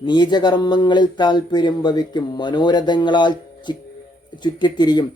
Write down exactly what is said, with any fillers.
നീചകർമ്മങ്ങളിൽ താൽപര്യം ഭവിക്കും. മനോരഥങ്ങളാൽ ചുറ്റിത്തിരിയും.